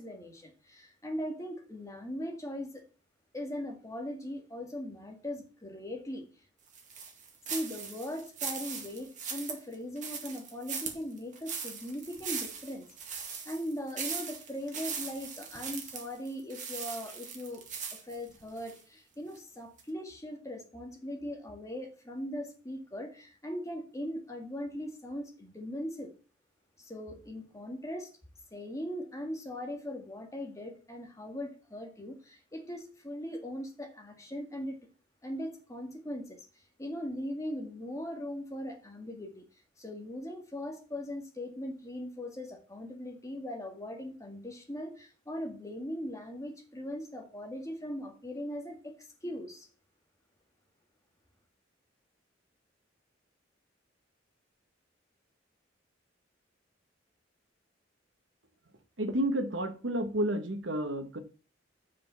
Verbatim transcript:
explanation. And I think language choice is an apology also matters greatly. See, the words carry weight, and the phrasing of an apology can make a significant difference. And uh, you know the phrases like "I'm sorry if you are, if you felt hurt," you know, subtly shift responsibility away from the speaker and can inadvertently sound dismissive. So, in contrast, saying I'm sorry for what I did and how it hurt you, it is fully owns the action and it and its consequences, you know, leaving no room for ambiguity. So, using first person statement reinforces accountability while avoiding conditional or blaming language prevents the apology from appearing as an excuse. I think a thoughtful apology uh,